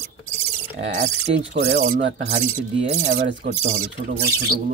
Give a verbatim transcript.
Exchange করে অন্য একটা হাঁড়িতে দিয়ে অ্যাভারেজ করতে হবে। ছোটো ছোটোগুলো